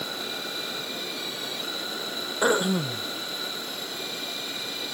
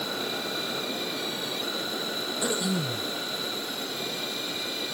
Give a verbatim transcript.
(no speech)